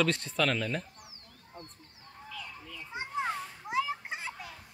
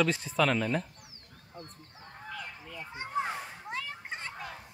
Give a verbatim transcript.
বৃষ্টি স্থানে নাই না।